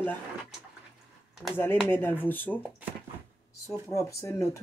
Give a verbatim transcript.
là, vous allez mettre dans vos seaux, seaux propres, c'est notre